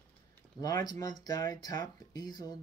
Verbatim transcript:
Large month die, top easel